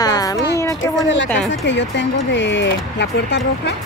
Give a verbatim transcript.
Ah, mira qué bonita. Esta es de la casa que yo tengo de la Puerta Roja.